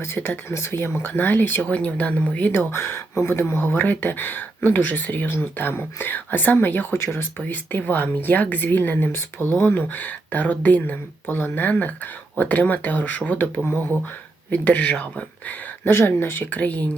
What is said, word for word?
Вас вітати на своєму каналі. Сьогодні в даному відео ми будемо говорити на дуже серйозну тему. А саме я хочу розповісти вам, як звільненим з полону та родинам полонених отримати грошову допомогу від держави. На жаль, в нашій країні